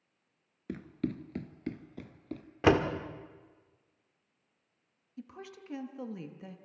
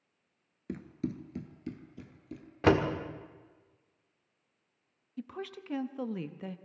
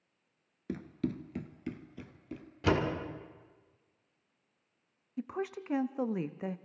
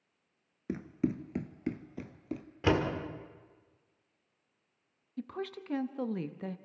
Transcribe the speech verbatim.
He pushed against the leaf that